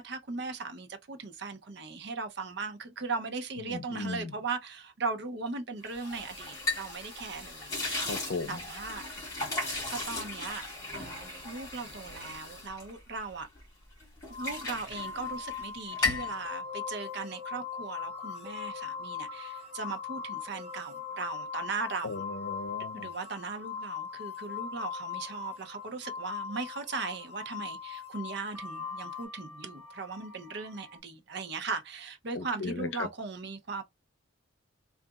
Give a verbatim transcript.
ถ้าคุณแม่สามีจะพูดถึงแฟนคนไหนให้เราฟังบ้างคือคือเราไม่ได้ซีเรียสตรงนั้นเลยเพราะว่าเรารู้ว่ามันเป็นเรื่องในอดีตเราไม่ได้แคร์เลยครับผมแต่ว่าพอตอนเนี้ยลูกเราโตแล้วแล้วเราอะลูกเราเองก็รู้สึกไม่ดีที่เวลาไปเจอกันในครอบครัวแล้วคุณแม่สามีเนี่ยจะมาพูดถึงแฟนเก่าเราต่อหน้าเราหรือว่าต่อหน้าลูกเราคือคือลูกเราเขาไม่ชอบแล้วเขาก็รู้สึกว่าไม่เข้าใจว่าทำไมคุณย่าถึงยังพูดถึงอยู่เพราะว่ามันเป็นเรื่องในอดีตอะไรอย่างเงี้ยค่ะด้วยโอเคความที่ลูกเราเลยครับคงมีความ